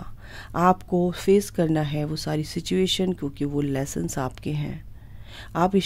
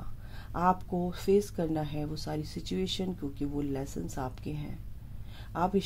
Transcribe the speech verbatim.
आपको फेस करना है वो सारी सिचुएशन, क्योंकि वो लेसन्स आपके हैं। आप